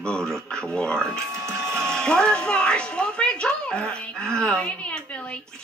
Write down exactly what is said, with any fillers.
Motor Coward. Where's my Sloopy Joe? Uh, oh. Maybe, Aunt Billy.